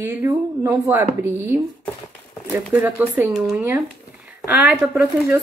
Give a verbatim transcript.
Não vou abrir, é porque eu já tô sem unha. Ai, pra proteger os